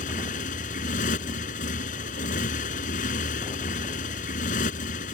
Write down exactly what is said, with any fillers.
(no speech)